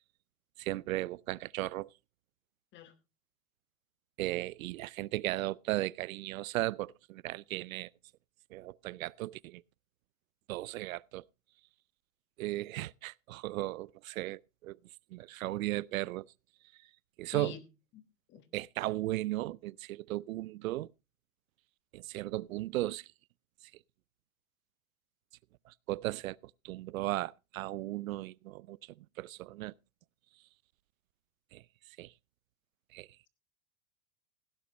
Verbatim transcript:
siempre buscan cachorros. Claro. Eh, y la gente que adopta de cariñosa, por lo general, tiene, se, se adoptan gatos, tiene doce gatos. Eh, o no sé, una jauría de perros. Eso Sí, está bueno en cierto punto. En cierto punto, si, si, si la mascota se acostumbró a, a uno y no a muchas más personas, eh, sí. eh,